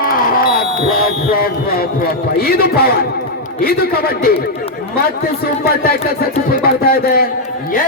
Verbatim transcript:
ಇದು ಪವರ್, ಇದು ಕಬಡ್ಡಿ. ಮತ್ತೆ ಸೂಪರ್ ಟ್ಯಾಕಲ್ ಸಕ್ಸಸ್ಫುಲ್ ಬರ್ತಾ ಇದೆ.